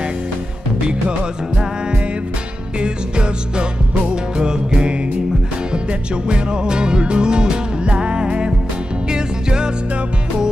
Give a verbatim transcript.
Because life is just a poker game that you win or lose. Life is just a poker